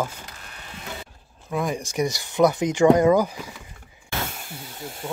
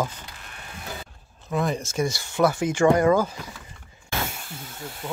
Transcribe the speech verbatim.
Right, let's get this fluffy dryer off. Good boy.